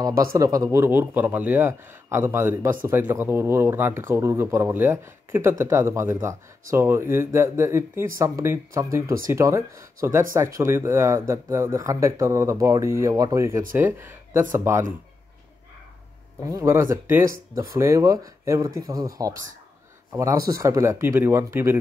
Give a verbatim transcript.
நம்ம பஸ்ஸில் உட்காந்து ஊர் ஊருக்கு போகிறோம் இல்லையா, அது மாதிரி பஸ்ஸு ஃப்ளைட்டில் உட்காந்து ஒரு ஊர் ஒரு நாட்டுக்கு ஒரு ஊருக்கு போகிறோம் இல்லையா, கிட்டத்தட்ட அது மாதிரி தான். So it needs something something to sit on it. So that's actually that the conductor R the body what ever you can say, that's a barley. Whereas the taste, the flavor, everything comes with hops. நம்ம Narasu's காப்பியில் பீபெரி one பீபெரி